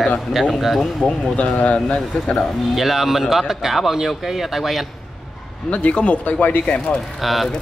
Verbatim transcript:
bốn bốn motor nó rất là đậm. Vậy là mình có tất cả bao nhiêu cái tay quay anh? Nó chỉ có một tay quay đi kèm thôi. À.